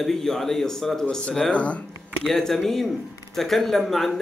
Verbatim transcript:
النبي عليه الصلاة والسلام: يا تميم تكلم مع الناس